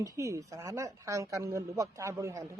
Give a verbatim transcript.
ที่สถานะทางการเงินหรือว่าการบริหาร